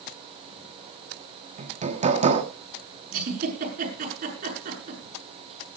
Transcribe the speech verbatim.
(no speech)